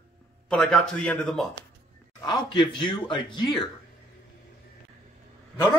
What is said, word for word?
But I got to the end of the month. I'll give you a year. No, no,